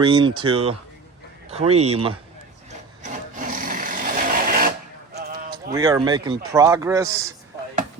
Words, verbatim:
green to cream. We are making progress.